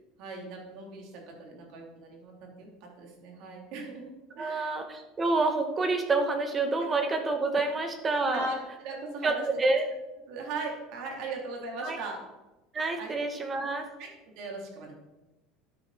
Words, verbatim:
はい、なんのんびりした方で仲良くなりまなって良かったですね、はい。ああ、今日はほっこりしたお話をどうもありがとうございました。ああ、こちらこそ楽しかったです。はい、はい、ありがとうございましはい。た。はい、はい。失礼します。はい、ではよろしくおわり